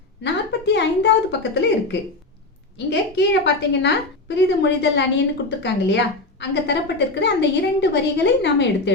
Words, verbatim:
நாற்பத்தி ஐந்தாவது பக்கத்துல இருக்கு. இங்க கீழே பாத்தீங்கன்னா பிரிது மொழிதல் அணின்னு கொடுத்துருக்காங்க இல்லையா, அங்க தரப்பட்டிருக்கிற அந்த இரண்டு வரிகளை நாம எடுத்து